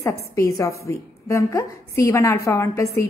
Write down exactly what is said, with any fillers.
subspace of V. അപ്പോൾ നമുക്ക് C one alpha one plus C